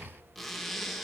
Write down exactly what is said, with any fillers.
(no speech)